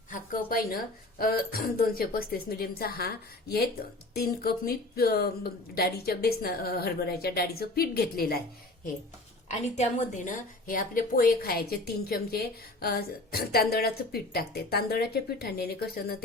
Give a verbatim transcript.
हा कप आहे ना दोनशे पस्तीस मिलीमचा हा येत तीन कप मी डाळीच्या बेसना हरभऱ्याच्या डाळीचं पीठ घेतलेलं आहे हे. आणि त्यामध्ये ना हे आपले पोहे खायचे तीन चमचे तांदळाचं पीठ टाकते. तांदळाच्या पिठाने कसं ना